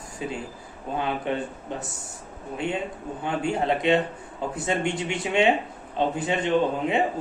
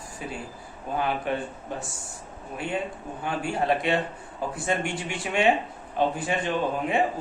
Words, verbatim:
श्री वहाँ का बस वही है, वहाँ भी हालांकि ऑफिसर बीच बीच में ऑफिसर जो होंगे